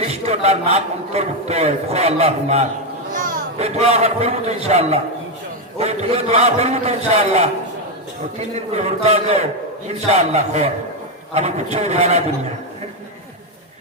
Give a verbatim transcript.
তার নাম অন্তর্ভুক্ত হয়। আল্লাহুম্মা এই দোয়া আমরা করব তো ইনশাআল্লাহ, ওই দোয়া করব তো ইনশাআল্লাহ, ও তিন দিন করে হরতা যাও ইনশাআল্লাহ। আমার কিছু ধারণা দিন না।